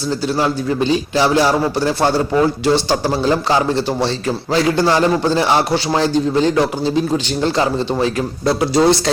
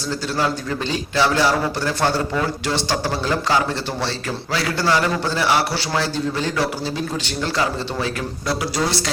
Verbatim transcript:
തിരുനാൾ ദിവ്യബലി രാവിലെ ആറ് മുപ്പതിന് ഫാദർ പോൾ ജോസ് തത്തമംഗലം കാർമ്മികത്വം വഹിക്കും. വൈകിട്ട് നാല് മുപ്പതിന് ആഘോഷമായ ദിവ്യബലി ഡോക്ടർ നിബിൻ കുരിശിങ്കൽ കാർമ്മികത്വം വഹിക്കും. ഡോക്ടർ ജോയ്സ്